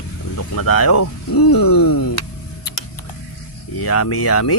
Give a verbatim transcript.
Tundok na tayo. Hmm. Yummy, yummy.